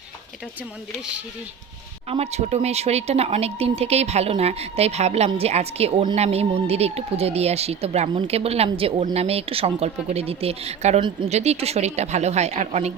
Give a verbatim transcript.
এটা হচ্ছে মন্দিরের সিঁড়ি। আমার ছোটো মেয়ের শরীরটা না অনেক দিন থেকেই ভালো না, তাই ভাবলাম যে আজকে ওর নামে মন্দিরে একটু পুজো দিয়ে আসি। তো ব্রাহ্মণকে বললাম যে ওর নামে একটু সংকল্প করে দিতে, কারণ যদি একটু শরীরটা ভালো হয়। আর অনেক